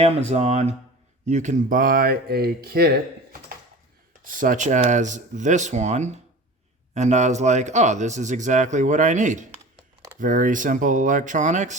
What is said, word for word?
Amazon, you can buy a kit such as this one, and I was like, oh, this is exactly what I need. Very simple electronics,